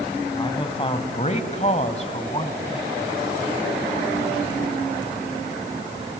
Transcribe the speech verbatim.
I have found great cause for wonder.